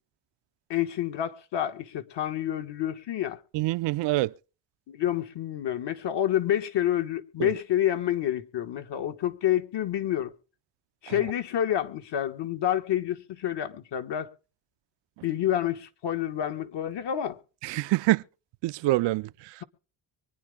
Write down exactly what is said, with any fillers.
Ancient Gods'ta işte Tanrı'yı öldürüyorsun ya. Hı hı hı, evet. Biliyor musun bilmiyorum. Mesela orada beş kere öldür Evet. beş kere yenmen gerekiyor. Mesela o çok gerekli mi bilmiyorum. Ha, Şeyde şöyle yapmışlar. Doom Dark Ages'ta şöyle yapmışlar. Biraz bilgi vermek, spoiler vermek olacak ama Hiç problem değil.